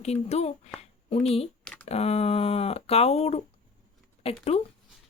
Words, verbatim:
কিন্তু উনি কাউর একটু